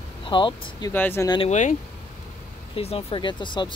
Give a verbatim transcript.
helped you guys in any way, please don't forget to subscribe.